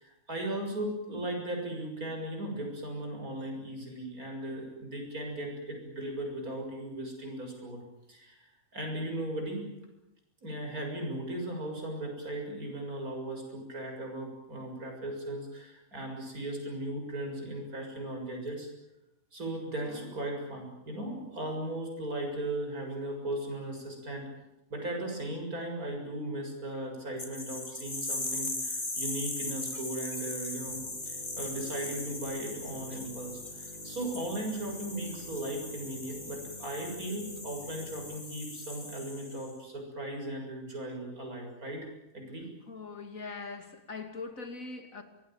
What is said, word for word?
I also like that you can, you know, give someone online easily and uh, they can get it delivered without you visiting the store. And you know, buddy, yeah, have you noticed how some websites even allow us to track our uh, preferences and see us to new trends in fashion or gadgets? So that's quite fun, you know, almost like uh, having a personal assistant. But at the same time, I do miss the excitement of seeing something unique in a store and, uh, you know, uh, deciding to buy it on impulse. So online shopping makes life convenient, but I feel offline shopping keeps some element of surprise and joy alive, right? Agree? Oh, yes, I totally agree.